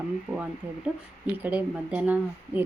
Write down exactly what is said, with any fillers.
ತಂಪು ಅಂತ ಹೇಳ್ಬಿಟ್ಟು ಈ ಕಡೆ ಮಧ್ಯಾಹ್ನ